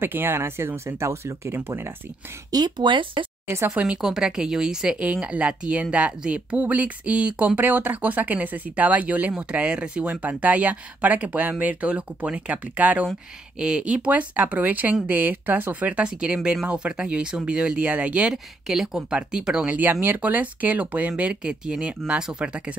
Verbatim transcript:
pequeña ganancia de un centavo si lo quieren poner así. Y pues esa fue mi compra que yo hice en la tienda de Publix y compré otras cosas que necesitaba. Yo les mostraré el recibo en pantalla para que puedan ver todos los cupones que aplicaron. Eh, y pues aprovechen de estas ofertas. Si quieren ver más ofertas, yo hice un video el día de ayer que les compartí, perdón, el día miércoles, que lo pueden ver, que tiene más ofertas que se